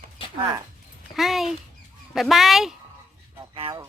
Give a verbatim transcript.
Hi. Bye bye.